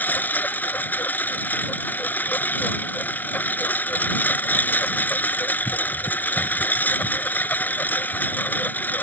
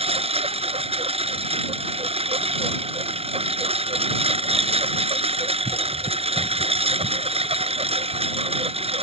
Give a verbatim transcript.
(no speech)